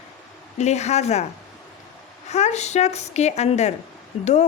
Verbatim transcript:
लिहाजा हर शख्स के अंदर दो